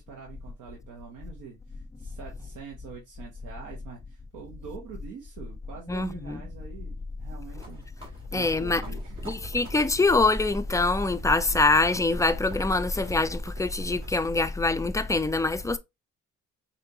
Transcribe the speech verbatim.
esperava encontrar ali pelo menos de setecentos a oitocentos reais, mas pô, o dobro disso, quase dois mil reais aí, realmente. É, mas e fica de olho então em passagem, vai programando essa viagem, porque eu te digo que é um lugar que vale muito a pena, ainda mais você